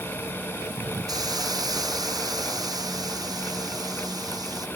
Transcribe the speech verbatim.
(no speech)